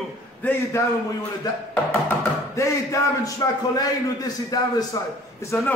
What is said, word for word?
They daven when you want to daven. They daven Shema Koleinu. This is daven side. It's enough.